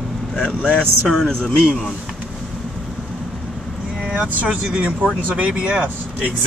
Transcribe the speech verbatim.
That last turn is a mean one. Yeah, that shows you the importance of A B S. Exactly.